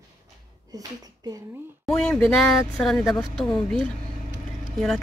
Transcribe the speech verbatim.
هزيت البيرمي. المهم بنات راني دابا في الطوموبيل، هي راه